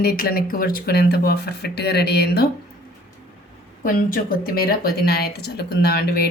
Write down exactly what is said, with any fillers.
ఇట్లా నెక్ పరుచుకొని ఎంత బాగా పర్ఫెక్ట్గా రెడీ అయిందో. కొంచెం కొత్తిమీర పుదీనా అయితే చల్లుకుందామండి. వేడి